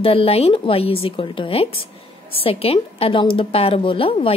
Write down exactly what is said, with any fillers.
the line y is equal to x. Second, along the parabola y